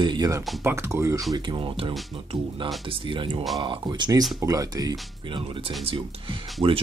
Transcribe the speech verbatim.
jedan kompakt koji još uvijek imamo trenutno tu na testiranju, a ako već niste, pogledajte i finalnu recenziju uređaja.